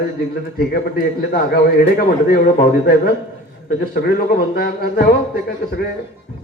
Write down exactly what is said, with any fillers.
जिंकले तर ठीक आहे, पण ते एकले तर आगाव येडे का म्हणतात एवढं भाव देता येतं. त्याचे सगळे लोक म्हणतात नाही हो ते काय ते सगळे